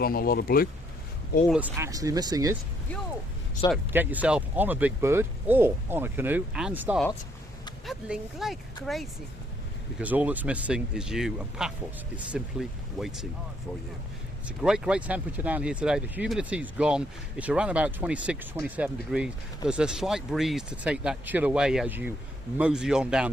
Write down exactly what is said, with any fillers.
on a lot of blue. All it's actually missing is fuel. So get yourself on a big bird or on a canoe and start paddling like crazy. Because all it's missing is you, and Paphos is simply waiting for you. It's a great, great temperature down here today. The humidity's gone. It's around about twenty-six, twenty-seven degrees. There's a slight breeze to take that chill away as you mosey on down